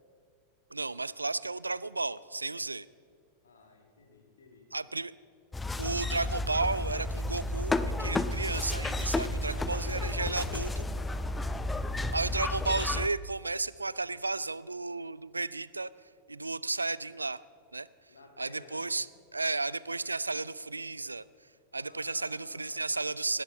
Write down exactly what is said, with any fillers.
Não, o mais clássico é o Dragon Ball, sem o Z. Ah, entendi. A prime... O Dragon Ball era quando eu criança. Aí o Dragon Ball Z começa com aquela invasão do, do Vegeta e do outro Saiyajin lá, né? Aí depois, é, aí depois tem a saga do Freeza. Aí depois da saga do Freeza tem a saga do Cell.